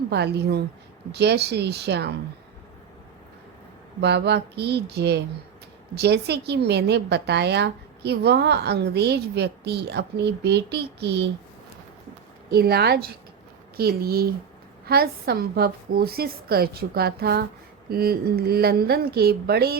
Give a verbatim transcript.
वाली हूँ। जय श्री श्याम बाबा की जय। जैसे कि मैंने बताया कि वह अंग्रेज व्यक्ति अपनी बेटी की इलाज के लिए हर संभव कोशिश कर चुका था। लंदन के बड़े